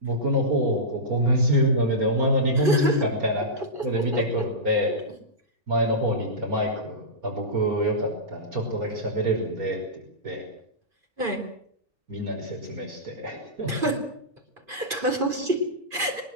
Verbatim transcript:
僕の方をこう懇願するような目で、お前は日本人かみたいな目で見てくるんで、前の方に行ってマイク、あ、僕よかったらちょっとだけ喋れるんでって言って、はい。みんなに説明して。楽しい。